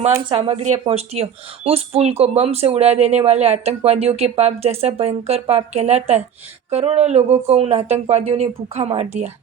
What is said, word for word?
तमाम सामग्रियां पहुंचती हो। उस पुल को बम से उड़ा देने वाले आतंकवादियों के पाप जैसा भयंकर पाप कहलाता है। करोड़ों लोगों को उन आतंकवादियों ने भूखा मार दिया।